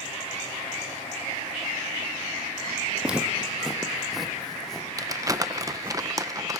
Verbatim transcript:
(no speech)